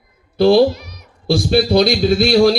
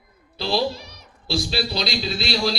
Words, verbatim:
तो उसमें थोड़ी वृद्धि होनी